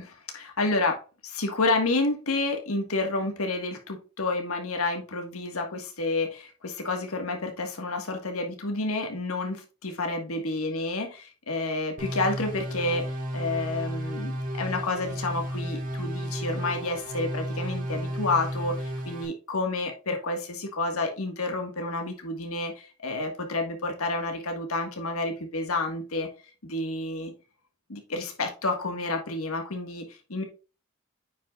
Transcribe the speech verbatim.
Allora, sicuramente interrompere del tutto in maniera improvvisa queste queste cose che ormai per te sono una sorta di abitudine non f ti farebbe bene, ehm, più che altro perché, ehm, è una cosa diciamo a cui tu dici ormai di essere praticamente abituato, quindi come per qualsiasi cosa interrompere un'abitudine, ehm, potrebbe portare a una ricaduta anche magari più pesante di di rispetto a come era prima. Quindi in